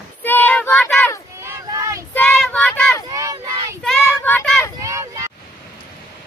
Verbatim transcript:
Save water. Save life. Save water. Save life. Save water. Save life.